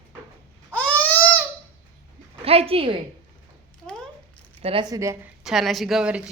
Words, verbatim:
खायची होय तर असू द्या छान अशी गवारीची